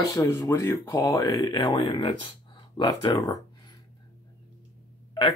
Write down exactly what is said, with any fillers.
The question is, what do you call an alien that's left over?